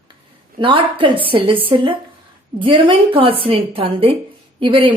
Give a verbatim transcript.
நாட்கள் செல்ல செல்ல ஜெர்மைன் காசினின் தந்தை இவரை